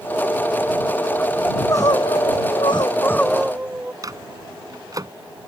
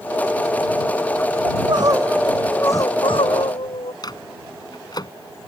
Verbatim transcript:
(no speech)